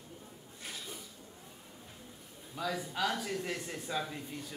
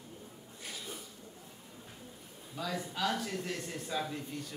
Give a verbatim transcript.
Mas antes desse sacrifício